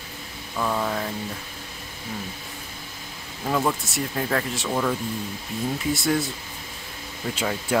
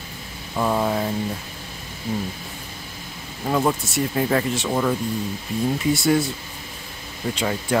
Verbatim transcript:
on, hmm, I'm gonna look to see if maybe I could just order the bean pieces, which I doubt.